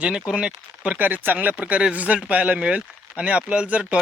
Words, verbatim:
जेणेकरून एक प्रकारे चांगल्या प्रकारे रिझल्ट पाहायला मिळेल. आणि आपल्याला जर